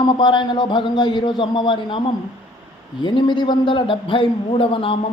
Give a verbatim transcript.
నామపారాయణలో భాగంగా ఈరోజు అమ్మవారి నామం ఎనిమిది వందల డెబ్భై మూడవ నామం